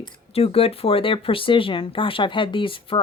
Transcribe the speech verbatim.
do good for their precision. Gosh, I've had these for